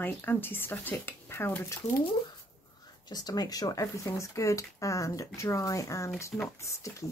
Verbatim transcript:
my anti-static powder tool just to make sure everything's good and dry and not sticky.